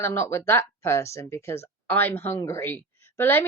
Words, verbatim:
I'm not with that person because I'm hungry. But let me